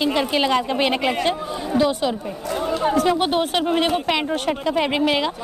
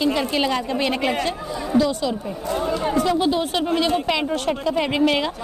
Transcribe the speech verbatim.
करके लगा कर भैया ने कलेक्शन दो सौ रुपए। इसमें हमको दो सौ रुपए में देखो पैंट और शर्ट का फैब्रिक मिलेगा।